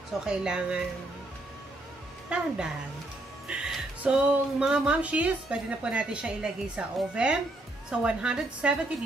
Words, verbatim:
So, kailangan dahan-dahan. So, mga momshies, pwede na po natin siya ilagay sa oven. So, one hundred seventy